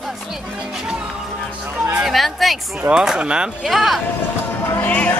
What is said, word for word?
Oh, sweet. See you, man. Thanks. Cool. Awesome, man. Yeah.